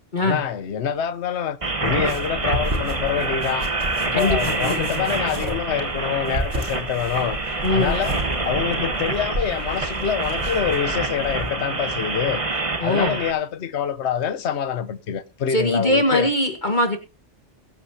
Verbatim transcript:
என்னதான் இருந்தாலும் நீ என் கூட டிராவல் பண்ண போறது நீதான். அவங்ககிட்ட தானே நான் அதிகமாக இருக்கணும், நேரத்தை செலுத்த வேணும். அதனால அவங்களுக்கு தெரியாம என் மனசுக்குள்ள உனக்கு ஒரு விசேஷ இடம் இருக்கத்தான்ப்பா செய்யுது. அதனால நீ அதை பத்தி கவலைப்படாதன்னு சமாதானப்படுத்திடுவேன். சரி, புரியுதுங்களா இதே உங்களுக்கு? மாதிரி அம்மா கிட்ட